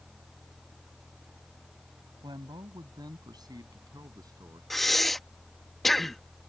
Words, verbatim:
Flambeau would then proceed to tell the story.